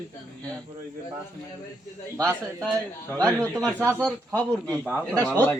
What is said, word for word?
তোমার চাচার খবর কি? এটা সত্য?